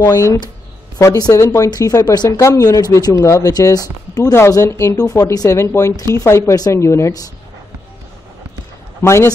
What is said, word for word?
point forty seven point three five percent come units बेचूंगा, which is two thousand into forty seven point three five percent units minus